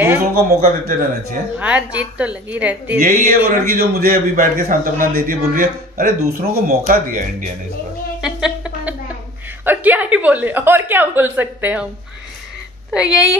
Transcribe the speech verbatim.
दूसरों को मौका देते रहना चाहिए। हार जीत तो लगी रहती है। यही है वो लड़की जो मुझे अभी बैठ के सांत्वना देती है, बोल रही है अरे दूसरों को मौका दिया इंडिया ने इस बार। और क्या ही बोले, और क्या बोल सकते हैं हम। तो यही